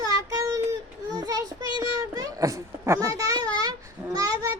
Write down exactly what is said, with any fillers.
Bakalım mesaj koyun abi. Ama day var. Bay bay